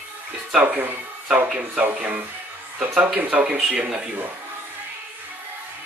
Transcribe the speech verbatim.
jest całkiem, całkiem, całkiem, to całkiem, całkiem przyjemne piwo.